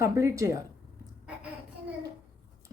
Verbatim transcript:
Complete చేయాలి.